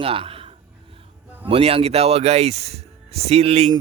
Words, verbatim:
nga. Muni ang gitawa guys, ceiling